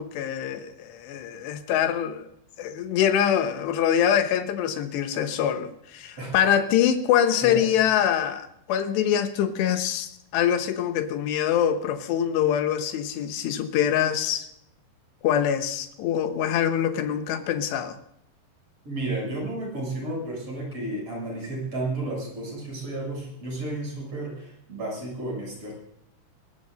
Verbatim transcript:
que estar lleno, rodeado de gente, pero sentirse solo. Para ti, ¿cuál sería, cuál dirías tú que es algo así como que tu miedo profundo o algo así, si, si supieras cuál es, o, o es algo en lo que nunca has pensado? Mira, yo no me considero una persona que analice tanto las cosas. Yo soy algo, yo soy alguien súper básico en este